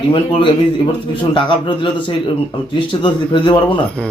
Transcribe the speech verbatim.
Demand করবে, এবার কিছু টাকা ফেরত দিলে তো সেই জিনিসটা তো ফেরত দিতে পারবো না।